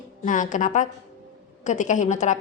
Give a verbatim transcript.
Nah, kenapa ketika hipnoterapi